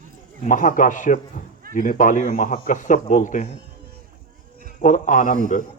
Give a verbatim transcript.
महाकाश्यप, जिन्हें पाली में महाकश्यप बोलते हैं, और आनंद